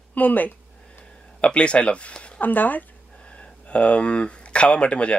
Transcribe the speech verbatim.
Mumbai. A place I love. Ahmedabad. um, ખાવા માટે મજા